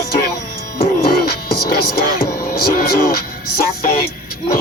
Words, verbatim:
Skirt, skirt, zoom, zoom, so fake.